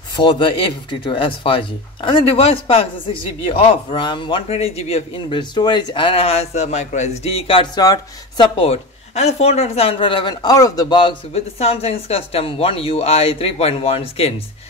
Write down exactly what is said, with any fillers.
for the A fifty-two S five G. And the device packs a six G B of RAM, one hundred twenty G B of inbuilt storage, and it has a micro S D card slot support. And the phone runs Android eleven out of the box with the Samsung's custom One U I three point one skins.